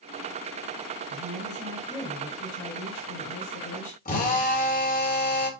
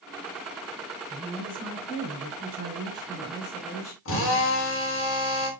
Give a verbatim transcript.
Volume control. Which I reached for the S H.